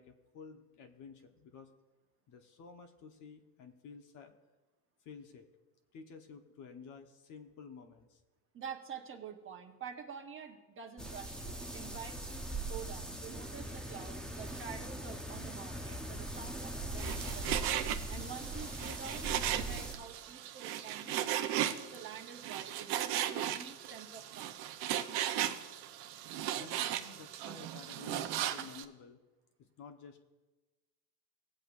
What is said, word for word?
a full adventure because there's so much to see and feel sa- feels it. Teaches you to enjoy simple moments. That's such a good point. Patagonia doesn't rush you. It invites you to slow down, to notice the clouds, the shadows of, on the mountains, and the sound of the wind. And once you return, you realize how peaceful it can be, even if the land is rocky. There's a deep sense of calm. That's why Patagonia is so memorable. It's not just